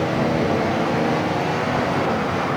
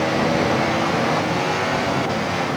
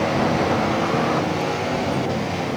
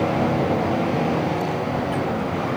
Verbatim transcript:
(no speech)